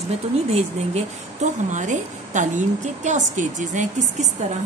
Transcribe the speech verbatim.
में तो नहीं भेज देंगे, तो हमारे तालीम के क्या स्टेजेस हैं, किस किस तरह